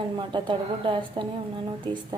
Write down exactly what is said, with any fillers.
అన్నమాట. తడిగుడ్డ వేస్తూనే ఉన్నాను, తీస్తాను.